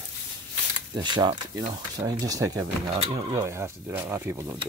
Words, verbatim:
the shop, you know, so I can just take everything out. You don't really have to do that. A lot of people don't do